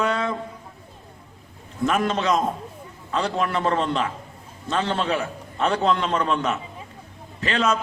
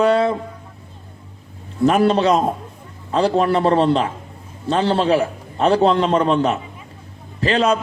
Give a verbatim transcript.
ನನ್ನ ಮಗ ಅದಕ್ಕೆ ಒಂದು ನಂಬರ್ ಬಂದ, ನನ್ನ ಮಗಳ ಅದಕ್ಕೆ ಒಂದು ನಂಬರ್ ಬಂದ, ಫೇಲ್ ಆತ